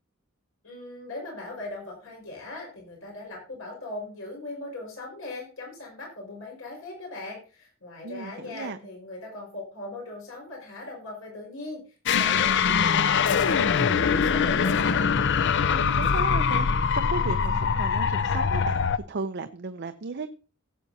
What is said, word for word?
Ừm, để mà bảo vệ động vật hoang dã thì người ta đã lập khu bảo tồn giữ nguyên môi trường sống nè, chống săn bắt và buôn bán trái phép đó bạn. Ngoài ra Ừm, á hiểu nha, nha. thì người ta còn phục hồi môi trường sống và thả động vật về tự nhiên. Như vậy á, thì giúp bảo vệ loài động vật quý hiếm ở nước ta. Ủa, có luôn hả? Trong cái việc mà phục hồi môi trường sống đó bạn, thì thường làm đừng làm như thế